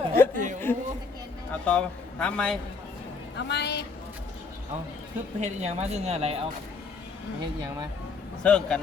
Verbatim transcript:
เอาต่อถามไหมเอาไหมเอาคือเพจอย่างมาคืออะไรเอาเพจอย่างมาเซิร์ฟกัน